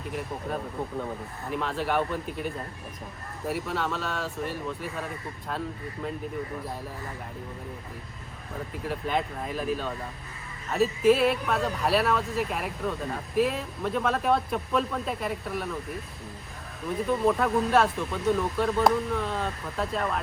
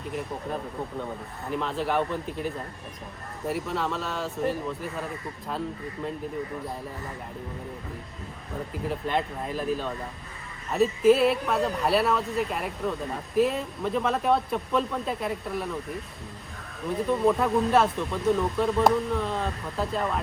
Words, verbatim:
तिकडे कोकणात कोकणामध्ये, आणि माझं गाव पण तिकडेच आहे. अच्छा. तरी पण आम्हाला सुनील भोसले सरांनी खूप छान ट्रीटमेंट दिली होती, जायला यायला गाडी वगैरे होती, परत तिकडे फ्लॅट राहायला दिला होता. आणि ते एक माझं भाल्या नावाचं जे कॅरेक्टर होतं ना, ते म्हणजे मला तेव्हा चप्पल पण त्या कॅरेक्टरला नव्हती. म्हणजे तो मोठा गुंड असतो पण तो नोकर बनून स्वतःच्या